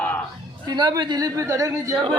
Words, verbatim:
ટીનાભાઈ દિલીપભાઈ દરેકની જય